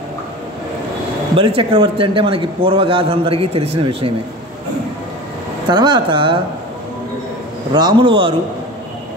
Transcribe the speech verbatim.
బలిచక్రవర్తి అంటే మనకి పూర్వగాథ అందరికీ తెలిసిన విషయమే. తర్వాత రాములు వారు